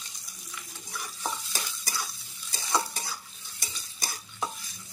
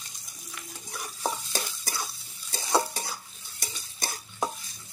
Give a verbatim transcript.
(no speech)